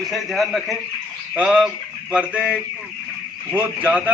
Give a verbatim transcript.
विशेष ध्यान रखें। पर्दे बहुत ज़्यादा